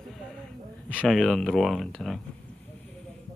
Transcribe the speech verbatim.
İşkence ruolo,